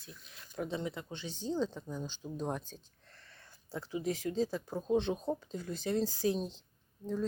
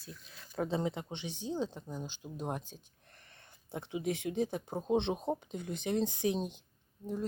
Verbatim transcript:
Правда, ми так уже з'їли, так, мабуть, штук двадцять. Так туди-сюди, так проходжу, хоп, дивлюся, він синій. Дивлюся,